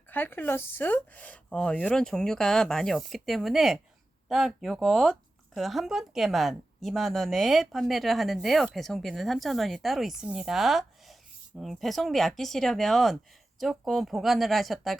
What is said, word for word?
칼큘러스 어, 이런 종류가 많이 없기 때문에 딱 요것 그 한 분께만 이만 원에 판매를 하는데요. 배송비는 삼천 원이 따로 있습니다. 음, 배송비 아끼시려면 조금 보관을 하셨다가